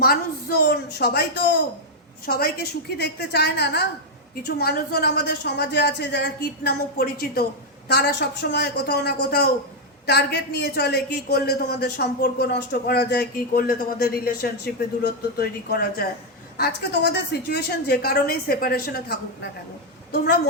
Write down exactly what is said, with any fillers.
মানুষজন সবাই তো সবাইকে সুখী দেখতে চায় না না। কিছু মানুষজন আমাদের সমাজে আছে যারা কীট নামক পরিচিত, তারা সবসময় কোথাও না কোথাও টার্গেট নিয়ে চলে, কি করলে তোমাদের সম্পর্ক নষ্ট করা যায়, কি করলে তোমাদের রিলেশনশিপে দূরত্ব তৈরি করা যায়। আজকে তোমাদের সিচুয়েশন যে কারণেই সেপারেশনে থাকুক না কেন, তোমরা